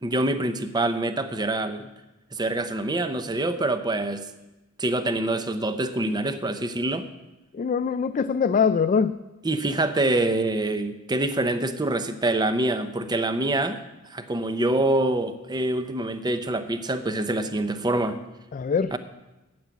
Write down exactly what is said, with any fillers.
Yo mi principal meta pues era estudiar gastronomía, no se dio, pero pues sigo teniendo esos dotes culinarios, por así decirlo. Y no, no, nunca están de más, ¿verdad? Y fíjate qué diferente es tu receta de la mía, porque la mía, a como yo eh, últimamente he hecho la pizza, pues es de la siguiente forma. A ver.